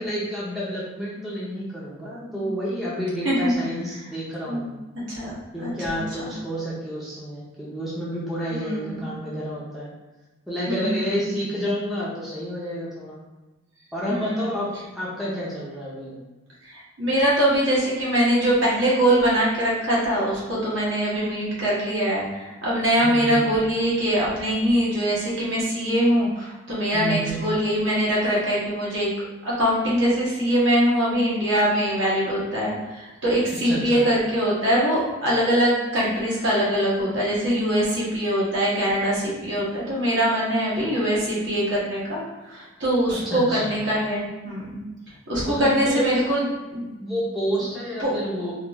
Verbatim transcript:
Like अब development तो नहीं करूँगा, तो वही अभी डेटा साइंस देख रहा हूँ अच्छा, कि अच्छा, क्या अच्छा। कुछ हो सके उसमें, क्योंकि उसमें भी पूरा एआई का हुँ, काम वगैरह होता है। तो लाइक हुँ, अगर एआई हुँ, सीख जाऊँगा तो सही हो जाएगा थोड़ा। और आप बताओ, हुँ। आप आपका क्या चल रहा है अभी? मेरा तो अभी जैसे कि मैंने जो पहले गोल बना के रखा था उसको तो मैंने अभी मीट कर लिया है। अब नया मेरा हम्म। गोल ये है कि अपने ही जो जैसे कि मैं सीए हूँ, तो मेरा हम्म। नेक्स्ट हम्म। गोल यही मैंने रख रखा है कि मुझे एक अकाउंटिंग जैसे सीए मैं हूँ अभी इंडिया में वैलिड होता है। तो एक अच्छा सीपीए अच्छा। करके होता है वो अलग-अलग कंट्रीज़ का अलग-अलग होता है। जैसे यूएस सीपीए होता है, कनाडा सीपीए होता है, तो मेरा मन है अभी यूएस सीपीए करने का। तो अच्छा उसको अच्छा। करने का है। हुँ। उसको तो करने से वो मेरे को वो पोस्ट है या पो फिर वो